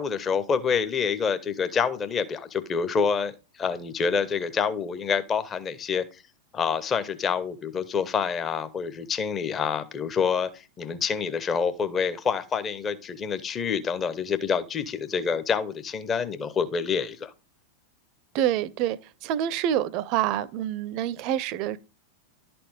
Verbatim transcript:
务的时候，会不会列一个这个家务的列表？就比如说，呃，你觉得这个家务应该包含哪些啊、呃，算是家务？比如说做饭呀，或者是清理啊，比如说你们清理的时候会不会划划定一个指定的区域等等这些比较具体的这个家务的清单，你们会不会列一个？对对，像跟室友的话，嗯，那一开始的